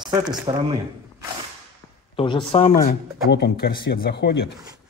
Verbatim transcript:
С этой стороны то же самое. Вот он, корсет заходит.